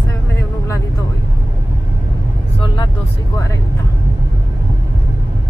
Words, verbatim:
Se ve medio nubladito hoy. Son las doce y cuarenta.